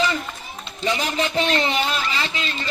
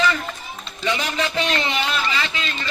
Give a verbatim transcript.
Lamang na po ang ating